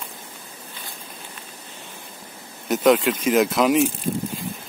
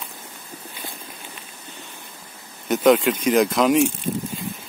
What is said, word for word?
Հետաքրքիր է, քանի